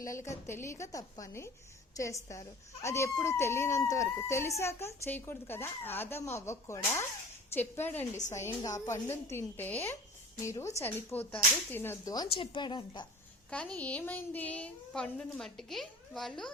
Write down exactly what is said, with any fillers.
పిల్లలకి తెలియక తప్పని చేస్తారు. అది ఎప్పుడు తెలియనంత వరకు, తెలిసాక చేయకూడదు కదా. ఆదం అవ్వ కూడా చెప్పాడండి స్వయంగా, పండును తింటే మీరు చనిపోతారు, తినొద్దు అని చెప్పాడంట. కానీ ఏమైంది, పండును మట్టికి వాళ్ళు